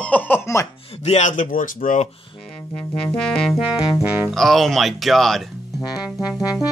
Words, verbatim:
Oh my, the ad-lib works, bro. Oh my god.